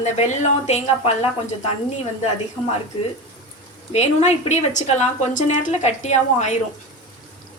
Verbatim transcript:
இந்த வெல்லம் தேங்காய் பால்லாம் கொஞ்சம் தண்ணி வந்து அதிகமாக இருக்குது. வேணும்னா இப்படியே வச்சுக்கலாம், கொஞ்ச நேரத்தில் கட்டியாகவும் ஆயிரும்.